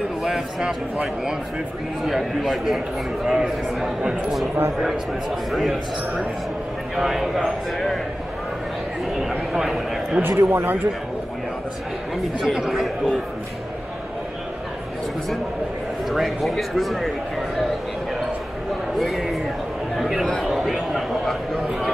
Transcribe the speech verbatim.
The last comp was like one fifty. I'd do like one twenty-five. one twenty-five? Very expensive. Would you do one hundred? Let me check Durant Gold. Exquisite? Durant Gold Exquisite?